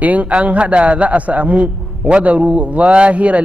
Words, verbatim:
in an hada za a samu wadaru zahiral